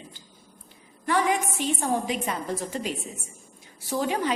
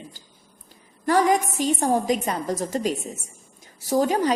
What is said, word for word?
Now let's see some of the examples of the bases. Sodium